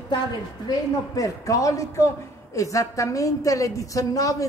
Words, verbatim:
Il treno per Colico esattamente alle diciannove